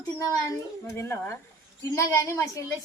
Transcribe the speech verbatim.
తిన్నావా అని నువ్వు తిన్నావా? తిన్నా గానీ మా చెల్లె